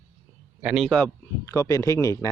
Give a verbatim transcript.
อันนี้ก็ก็เป็นเทคนิคนะ